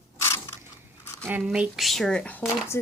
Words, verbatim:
and make sure it holds